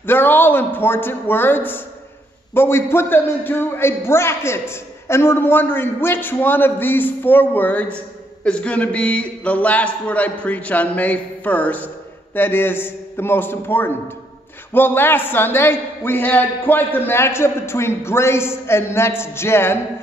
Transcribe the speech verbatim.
They're all important words, but we put them into a bracket. And we're wondering which one of these four words is going to be the last word I preach on May first that is the most important. Well, last Sunday we had quite the matchup between Grace and Next Gen.